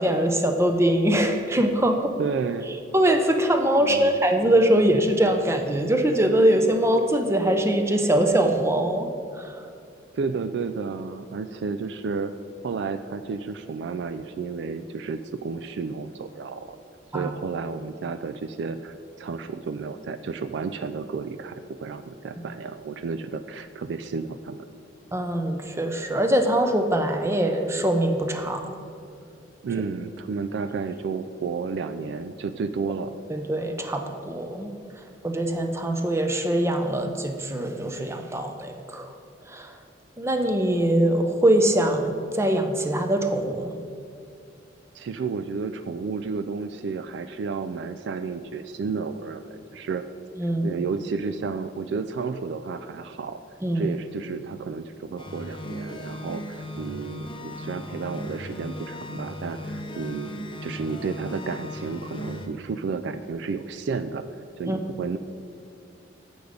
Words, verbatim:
两个小豆丁，然后对，我每次看猫生孩子的时候也是这样感觉，就是觉得有些猫自己还是一只小小猫。对的对的，而且就是后来它这只鼠妈妈也是因为就是子宫蓄脓走掉了，所以后来我们家的这些仓鼠就没有再就是完全的隔离开，不会让它们再繁衍。我真的觉得特别心疼它们。嗯，确实，而且仓鼠本来也寿命不长。嗯，它们大概就活两年就最多了。对对，差不多。我之前仓鼠也是养了几只，就是养到那个。那你会想再养其他的宠物吗？其实我觉得宠物这个东西还是要蛮下定决心的，我认为就是，嗯，尤其是像我觉得仓鼠的话还好，嗯，这也是就是它可能就只会活两年，然后嗯，虽然陪伴我们的时间不长吧，但嗯，就是你对它的感情可能你付出的感情是有限的，就你不会那。